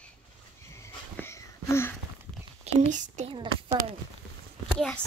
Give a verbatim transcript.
Can we stand the fun? Yes.